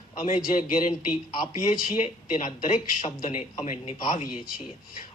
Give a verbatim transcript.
અમે જે ગેરંટી આપીએ છીએ તેના દરેક શબ્દને અમે નિભાવીએ છીએ